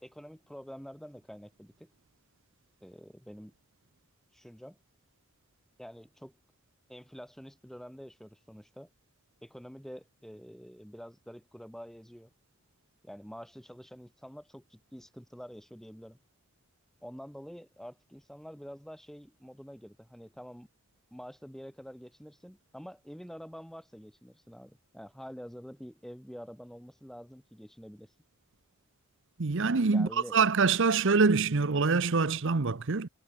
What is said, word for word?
ekonomik problemlerden de kaynaklı bir tık. Ee, benim düşüncem. Yani çok enflasyonist bir dönemde yaşıyoruz sonuçta. Ekonomi de e, biraz garip gureba eziyor. Yani maaşlı çalışan insanlar çok ciddi sıkıntılar yaşıyor diyebilirim. Ondan dolayı artık insanlar biraz daha şey moduna girdi. Hani tamam, maaşla bir yere kadar geçinirsin ama evin araban varsa geçinirsin abi. Yani hali hazırda bir ev bir araban olması lazım ki geçinebilesin. Yani Yani bazı öyle. arkadaşlar şöyle düşünüyor, olaya şu açıdan bakıyor.